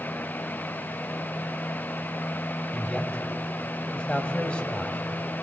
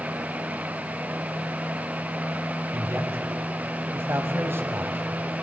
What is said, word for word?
And yet, it's our first thought.